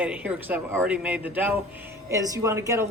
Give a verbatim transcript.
here because I've already made the dough, is you want to get a